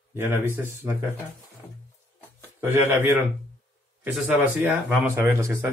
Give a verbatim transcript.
¿Ya la viste? Es una caja. Entonces ya la vieron. Esta está vacía. Vamos a ver las que están.